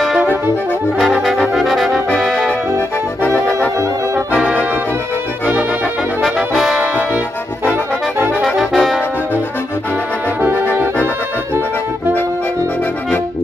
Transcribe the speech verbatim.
(no speech)